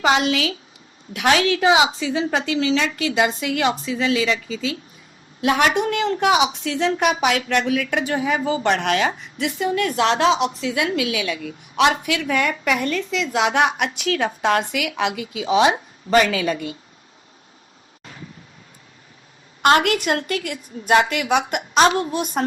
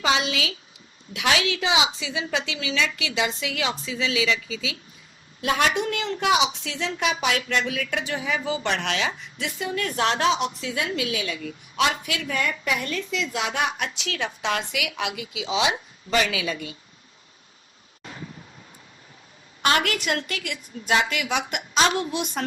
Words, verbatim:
पाल ने ढाई litre oxygen प्रति मिनट की दर से ही ऑक्सीजन ले रखी थी। लाहाटू ने उनका ऑक्सीजन का पाइप रेगुलेटर जो है वो बढ़ाया, जिससे उन्हें ज्यादा ऑक्सीजन मिलने लगी और फिर वह पहले से ज्यादा अच्छी रफ्तार से आगे की ओर बढ़ने लगी। आगे चलते जाते वक्त अब वो